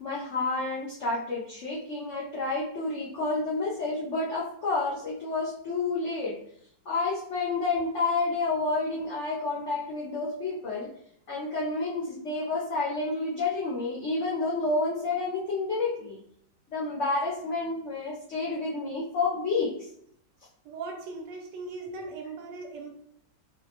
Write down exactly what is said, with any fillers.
My hand started shaking. I tried to recall the message, but of course it was too late. I spent the entire day avoiding eye contact with those people and convinced they were silently judging me even though no one said anything directly. The embarrassment uh, stayed with me for weeks. What's interesting is that embarrass- em-